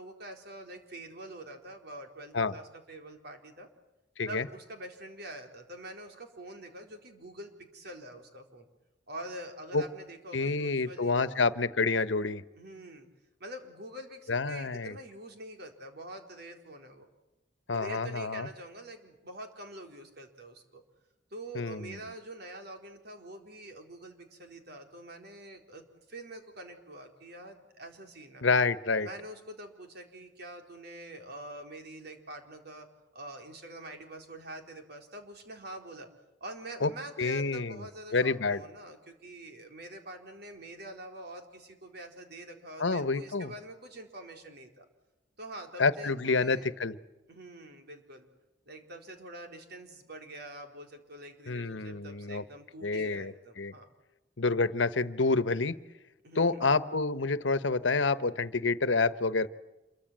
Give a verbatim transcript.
लोगों का ऐसा लाइक फेयरवेल हो रहा था, ट्वेल्थ हाँ, क्लास का फेयरवेल पार्टी था। ठीक है। तब उसका बेस्ट फ्रेंड भी आया था। तब मैंने उसका फ़ोन देखा जो कि गूगल पिक्सेल है उसका फ़ोन। और अगर आपने देखा होगा ओके, तो यूजुअली वहाँ ना से आपने कड़ियाँ जोड़ी। हुँ, मतलब गूगल पिक्सेल कोई इतना राइट। यूज़ नहीं करता है, बहुत रेयर फ़ोन है वो। हाँ, रेयर हाँ, तो नहीं हाँ, कहना हाँ। चाहूँगा, लाइक बहुत कम लोग यूज़ करते हैं उसको। तो अ, मेरा हुँ। जो नया लॉगिन था वो भी गूगल पिक्सेल ही था। तो मैंने अ, फिर मेरे को कनेक्ट हुआ कि यार ऐसा सीन है। Right, right. मैंने उसको तब पूछा कि क्या तूने अ, मेरी लाइक पार्टनर का अ, इंस्टाग्राम आईडी पासवर्ड है तेरे पास? तब उसने हाँ बोला। और मैं मैं तो ओके, यार तब बहुत ज़्यादा वेरी शॉक में बैड। हूँ ना, क्योंकि मेरे पार्टनर ने मेरे अलावा और किसी को भी ऐसा दे रखा है और हाँ, मेरे वही को तो। इसके बारे में कुछ इन्फॉर्मेशन नहीं था। तो हाँ, तब से एब्सोल्यूटली थोड़े अनएथिकल। हुँ, बिल्कुल। लाइक तब से थोड़ा डिस्टेंस बढ़ गया, आप बोल सकते हो, लाइक रिलेशनशिप तब से हुँ, एकदम टूट ही गया ओके, एकदम। ओके। हाँ। दुर्घटना से दूर भली। तो आप मुझे थोड़ा-सा बताएँ, आप ऑथेंटिकेटर ऐप्स वगैरह